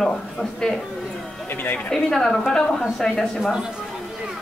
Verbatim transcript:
そして海老名などからも発射いたします。